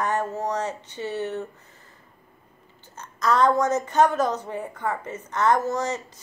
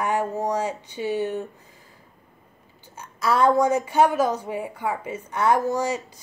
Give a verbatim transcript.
I want to, I want to cover those red carpets. I want